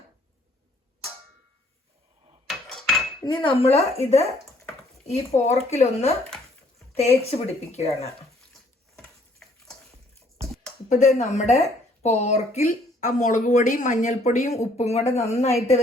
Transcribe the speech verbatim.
ഇനി നമ്മൾ ഇത് ഈ പോർക്കിലൊന്ന് തേച്ച് പിടിപ്പിക്കുകയാണ്. ഇപ്പൊ ഇത് നമ്മുടെ പോർക്കിൽ ആ മുളക് പൊടിയും മഞ്ഞൾപ്പൊടിയും ഉപ്പും കൂടെ നന്നായിട്ട്